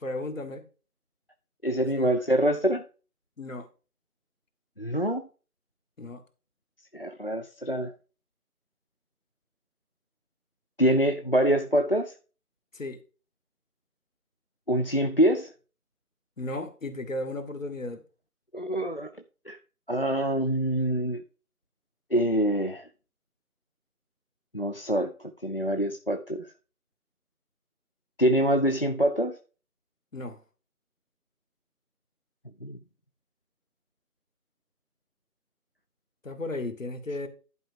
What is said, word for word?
Pregúntame. ¿Ese animal se arrastra? No. ¿No? No. Se arrastra. ¿Tiene varias patas? Sí. ¿Un cien pies? No, y te queda una oportunidad. Um, eh, no salta, tiene varias patas. ¿Tiene más de cien patas? No. Está por ahí, tienes que